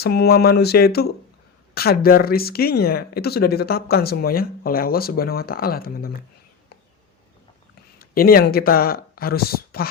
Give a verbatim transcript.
semua manusia itu kadar rizkinya itu sudah ditetapkan semuanya oleh Allah Subhanahu wa taala, teman-teman. Ini yang kita harus paham.